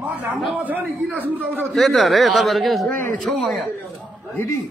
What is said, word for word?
त्यही त अरे तपाईँहरू किन छेउमा यहाँ